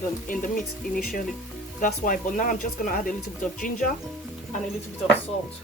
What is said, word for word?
in the meat initially. That's why. But now I'm just gonna add a little bit of ginger and a little bit of salt.